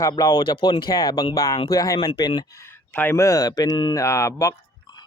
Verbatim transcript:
ครับเราจะพ่นแค่บางๆเพื่อให้มันเป็นไพรเมอร์เป็นอ่าบล็อก